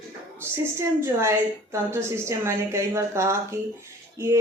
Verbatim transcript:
system जो है तंत्र सिस्टम, मैंने कई बार कहा कि ये